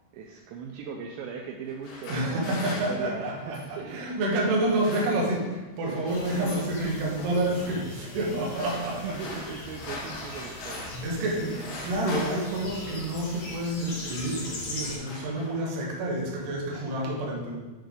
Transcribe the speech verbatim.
Es como un chico que llora, es que tiene mucho... Me encanta, no, no, déjalo así. Por favor, déjalo así, me encanta. Es que, claro, hay juegos que no se pueden describir. Suena muy a secta, es que tienes que jugarlo para entender.